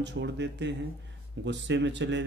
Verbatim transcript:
छोड़ देते हैं, गुस्से में चले